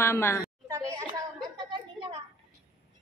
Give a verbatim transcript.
Mama. Sabi asawa, ang tagal nila ha.